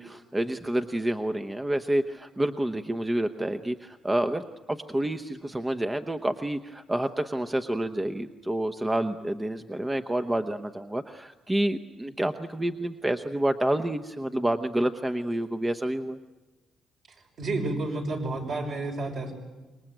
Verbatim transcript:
अ, जिस कदर चीज़ें हो रही हैं, वैसे बिल्कुल देखिए मुझे भी लगता है कि अ, अगर अब थोड़ी इस चीज़ को समझ जाएँ तो काफ़ी अ, हद तक समस्या सुलझ जाएगी। तो सलाह अ, देने से पहले मैं एक और बात जानना चाहूँगा कि उम, क्या आपने कभी अपने पैसों की बात टाल दी है जिससे मतलब बाद में गलतफ़हमी हुई हो, कभी ऐसा भी हुआ है? जी, बिल्कुल मतलब बहुत बार मेरे साथ ऐसा